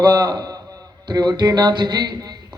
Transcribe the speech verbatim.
Trivatinath जी